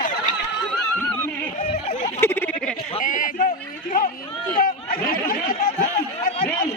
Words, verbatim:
এক দুই তিন